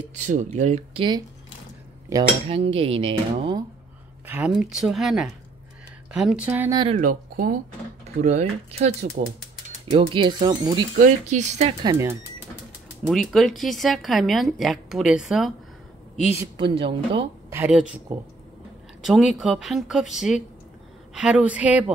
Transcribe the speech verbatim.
배추 열 개, 열한 개이네요. 감초 하나, 감초 하나를 넣고 불을 켜주고 여기에서 물이 끓기 시작하면 물이 끓기 시작하면 약불에서 이십 분 정도 달여주고 종이컵 한 컵씩 하루 세 번